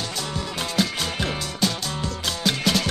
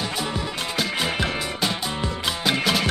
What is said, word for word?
(no speech)